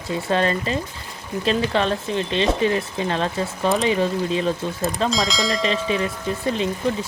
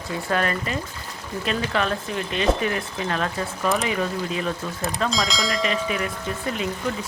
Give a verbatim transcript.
చేశారంటే ఇంకెందుకు ఆలస్యం, ఈ టేస్టీ రెసిపీని ఎలా చేసుకోవాలో ఈరోజు వీడియోలో చూసేద్దాం. మరికొన్ని టేస్టీ రెసిపీస్ లింక్